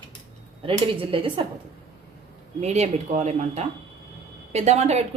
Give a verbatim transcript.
రెండు విజిల్లు అయితే సరిపోతుంది. మీడియం పెట్టుకోవాలి మంట. పెద్ద మంట పెట్టుకుంటే